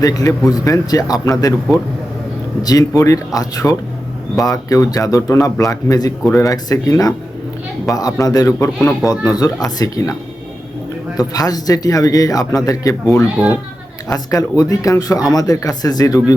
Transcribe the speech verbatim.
দেখলে বুঝবেন যে আপনাদের উপর জিন পরির আছর বা কেউ জাদুটোনা ব্ল্যাক ম্যাজিক করে রাখছে কিনা বা আপনাদের উপর কোনো বদনজর আছে কিনা। তো ফার্স্ট যেটি আমি আপনাদেরকে বলবো, আজকাল অধিকাংশ আমাদের কাছে যে রোগী